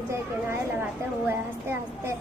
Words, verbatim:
किनारे लगाते हुए हंसते हंसते